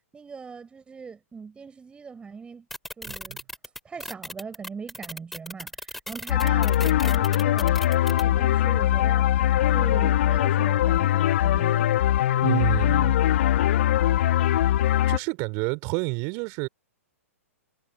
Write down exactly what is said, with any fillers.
那个就是嗯，电视机的话，因为就是太小的肯定没感觉嘛，然后太大的就是就是感觉投影仪就是